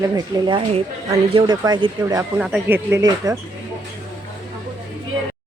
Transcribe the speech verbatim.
भेटलेले आहेत आणि जेवढे पाहिजे तेवढे आपण आता घेतलेले आहेत.